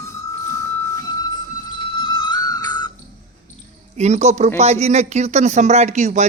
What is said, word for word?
इनको प्रभुपाद जी ने कीर्तन सम्राट की उपाधि